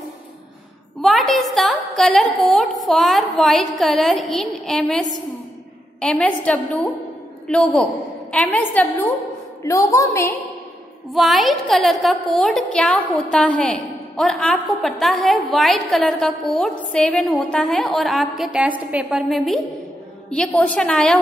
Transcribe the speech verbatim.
What is the color code for white color in M S M S W logo? M S W logo में white color का code क्या होता है? और आपको पता है white color का कोड सेवन होता है और आपके टेस्ट पेपर में भी ये क्वेश्चन आया